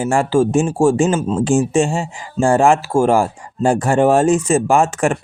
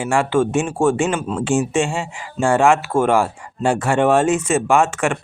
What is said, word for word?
ना तो दिन को दिन गिनते हैं, न रात को रात, न घरवाली से बात कर